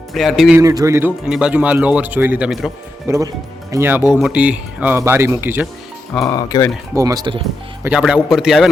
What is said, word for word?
આપણે આ TV unit જોઈ લીધું, એની બાજુમાં આ લોવર્સ જોઈ લીધા મિત્રો, બરાબર. અહીંયા બહુ મોટી બારી મૂકી છે, કહેવાય ને બહુ મસ્ત છે. પછી આપણે આ ઉપરથી આવ્યા